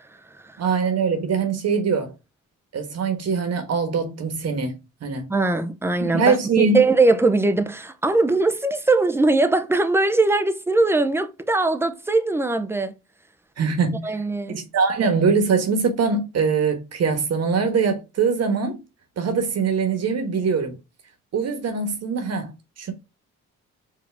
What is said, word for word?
Aynen öyle. Bir de hani şey diyor. e, sanki hani aldattım seni. Hani Ha, aynen. her Ben şeyin. dediklerini de yapabilirdim. Abi bu nasıl bir savunma ya? Bak ben böyle şeylerde sinir oluyorum. Yok bir de aldatsaydın abi. Yani. İşte aynen böyle saçma sapan e, kıyaslamalar da yaptığı zaman daha da sinirleneceğimi biliyorum. O yüzden aslında ha şu